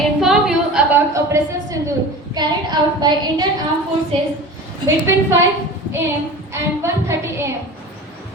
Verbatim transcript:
Inform you about Operation Sindoor carried out by Indian Armed Forces between five A M and one thirty A M